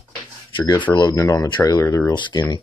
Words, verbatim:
which are good for loading it on the trailer. They're real skinny.